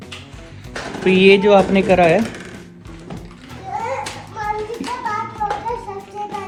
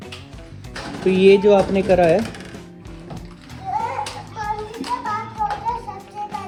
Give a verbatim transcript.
तो ये जो आपने करा है